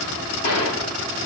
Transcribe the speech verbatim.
(no speech)